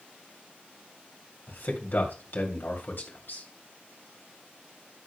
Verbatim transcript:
A thick dust deadened our footsteps.